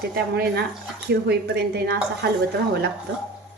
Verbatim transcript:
ते त्यामुळे ना खीर होईपर्यंत ना असं हलवत राहावं लागतं.